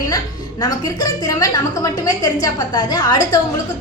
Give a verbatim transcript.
நமக்கு இருக்கிற திறமை நமக்கு மட்டுமே தெரிஞ்சா பத்தாது, அடுத்தவங்களுக்கும்